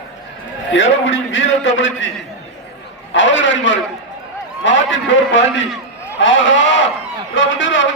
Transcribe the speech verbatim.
ஏழங்குடி வீர தமிழ்ச்சி அவர்கள் அணிமாறு மாட்டின் பேர் பாண்டி. ஆகா